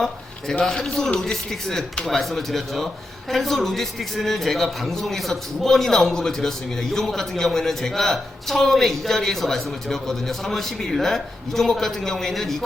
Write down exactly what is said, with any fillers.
제가 한솔 로지스틱스 또 말씀을 드렸죠. 한솔 로지스틱스는 제가 방송에서 두 번이나 언급을 드렸습니다. 이 종목 같은 경우에는 제가 처음에 이 자리에서 말씀을 드렸거든요. 삼월 십일일 날 이 종목 같은 경우에는 이